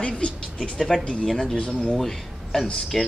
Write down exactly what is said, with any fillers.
De viktigste verdiene du som mor ønsker